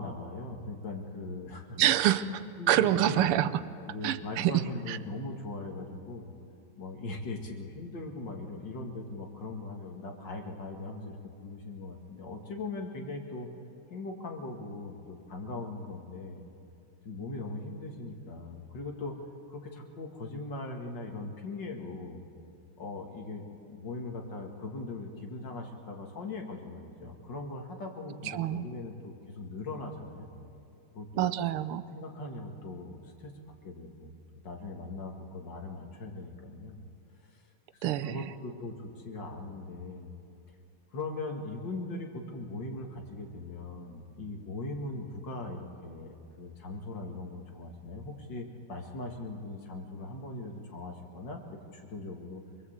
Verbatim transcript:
봐요. 그러니까 그 그런가 봐요. 그 네. 말씀하시는 걸 너무 좋아해 가지고 막 이게 지금 힘들고 막 이런 이런데도 막 그런 거 하면 "나 봐야 돼, 봐야 돼." 하면서 이렇게 부르시는 것 같은데 어찌 보면 굉장히 또 행복한 거고 또 반가운 건데 지금 몸이 너무 힘드시니까. 그리고 또 그렇게 자꾸 거짓말이나 이런 핑계로 어 이게 모임을 갖다가 그분들 기분 상하실까 봐 선의의 거짓말이죠. 그런 걸 하다 보면 또 그쵸. 나중에는 또 계속 늘어나잖아요. 그것도 맞아요. 생각하면 또 스트레스 받게 되고 또 나중에 만나고 그 말을 맞춰야 되니깐요. 그래서 네. 그것도 또 좋지가 않은데 그러면 이분들이 보통 모임을 가지게 되면 이 모임은 누가 이렇게 그 장소랑 이런 걸 정하시나요? 혹시 말씀하시는 분이 장소를 한 번이라도 정하시거나 이렇게 주도적으로